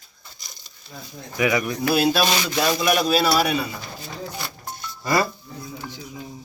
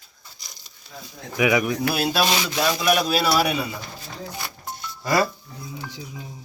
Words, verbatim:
నువ్వు ఇంతకుముందు బ్యాంకులకు పోయినవారేనన్నా?